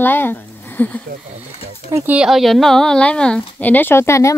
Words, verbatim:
lấy à cái kia ở chỗ nó lấy mà để nó số tan đấy